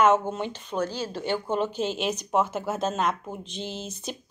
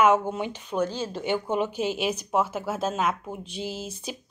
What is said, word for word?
algo muito florido, eu coloquei esse porta-guardanapo de cipó.